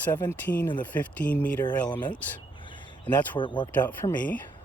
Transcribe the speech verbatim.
seventeen and the fifteen meter elements, and that's where it worked out for me.